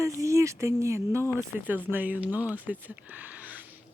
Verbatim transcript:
З'їжте, ні, носиться з нею, носиться.